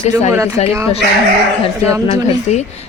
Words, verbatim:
सारे के सारे प्रसाद हम लोग घर से अपना घर से